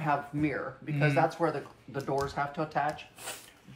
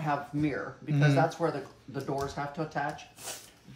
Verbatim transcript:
have mirror because mm-hmm. that's where the, the doors have to attach.